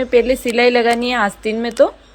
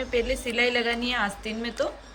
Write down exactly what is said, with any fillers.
पहले सिलाई लगानी है आस्तीन में, तो